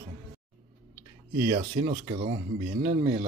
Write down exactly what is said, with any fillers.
Y así nos quedó. Bien,